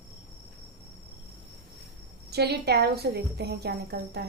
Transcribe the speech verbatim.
चलिए टैरो से देखते हैं क्या निकलता है।